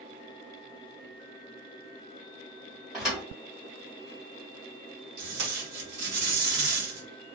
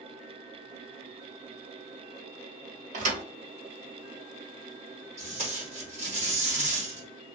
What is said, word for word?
(no speech)